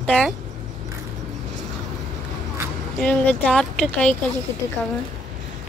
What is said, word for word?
இவங்க சாப்பிட்டு கை கழுவிக்கிட்டு இருக்காங்க.